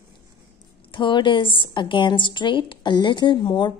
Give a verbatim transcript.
Third is again straight, a little more